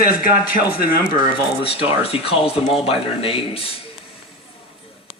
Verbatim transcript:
As God tells the number of all the stars, he calls them all by their names.